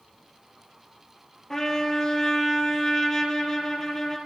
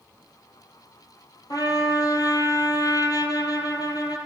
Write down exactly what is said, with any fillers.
(no speech)